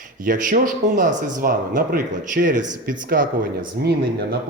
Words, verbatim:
Якщо ж у нас із вами, наприклад, через підскакування, змінення на